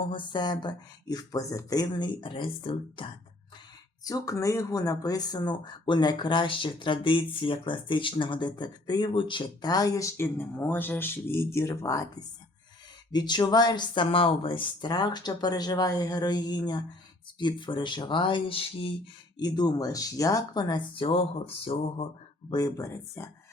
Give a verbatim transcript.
себе і в позитивний результат. Цю книгу написано у найкращих традиціях класичного детективу, читаєш і не можеш відірватися. Відчуваєш сама увесь страх, що переживає героїня, співпереживаєш їй і думаєш, як вона з цього всього вибереться.